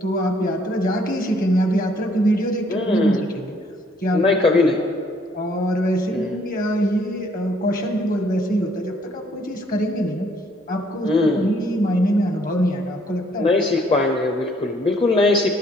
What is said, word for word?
तो आप यात्रा जाके ही सीखेंगे, आप यात्रा की वीडियो देख के कभी नहीं सीखेंगे कि हम्म। आप। नहीं, कभी नहीं। और वैसे हम्म। भी अ, ये अ, कौशल भी वो वैसे ही होता है, जब तक आप कोई चीज़ करेंगे नहीं, आपको उसका हम्म। सही मायने में अनुभव नहीं आएगा, आपको लगता है? नहीं सीख पाएंगे, बिल्कुल बिल्कुल नहीं सीख